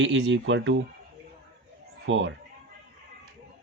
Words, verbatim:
is equal to four.